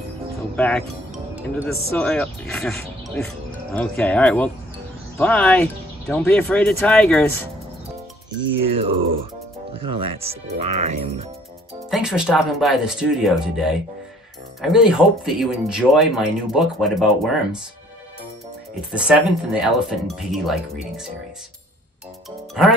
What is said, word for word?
Go back into the soil. Okay, all right, well, bye. Don't be afraid of tigers. Ew, look at all that slime. Thanks for stopping by the studio today. I really hope that you enjoy my new book, What About Worms? It's the seventh in the Elephant and Piggy-like reading series. All right.